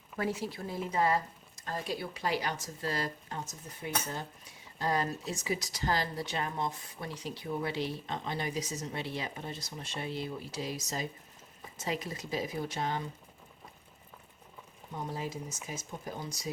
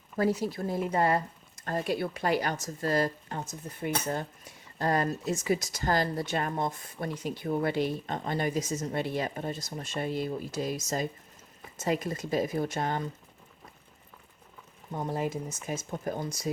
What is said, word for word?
When you think you're nearly there, uh, get your plate out of the out of the freezer. Um, it's good to turn the jam off when you think you're ready. Uh, I know this isn't ready yet, but I just want to show you what you do. So take a little bit of your jam, marmalade in this case, pop it onto